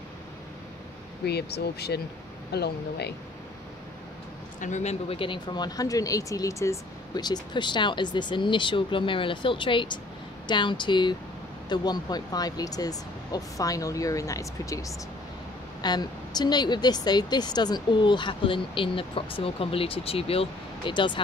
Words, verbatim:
reabsorption along the way. And remember, we're getting from one hundred eighty litres, which is pushed out as this initial glomerular filtrate, down to the one point five litres of final urine that is produced. Um, to note with this though, this doesn't all happen in, in the proximal convoluted tubule. It does happen